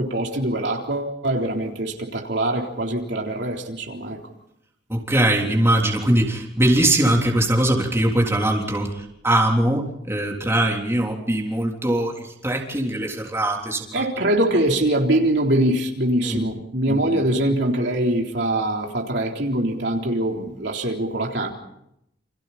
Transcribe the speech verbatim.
posti dove l'acqua è veramente spettacolare, che quasi te la verresti, insomma, ecco. Ok, immagino, quindi bellissima anche questa cosa, perché io poi tra l'altro amo eh, tra i miei hobby molto il trekking e le ferrate. Eh, credo che si abbinino beniss- benissimo. Mia moglie ad esempio, anche lei fa, fa trekking, ogni tanto io la seguo con la canna.